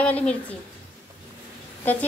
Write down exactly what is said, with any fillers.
वाली मिरची त्याची